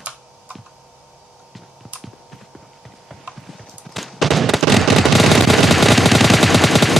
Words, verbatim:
(no speech)